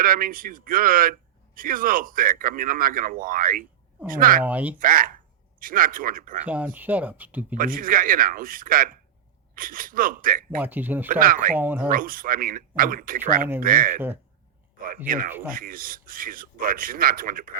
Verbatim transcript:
I mean, she's good. She's a little thick. I mean, I'm not gonna lie. She's not Why? fat. She's not two hundred pounds. John, shut up, stupid. But she's got, you know, she's got. She's a little thick. What? He's gonna start but not calling like her. Gross. I mean, I wouldn't kick her out of bed. Her. But you know, she's she's but she's not two hundred pounds.